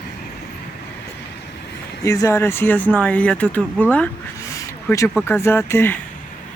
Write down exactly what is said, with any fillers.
І зараз я знаю, я тут була, хочу показати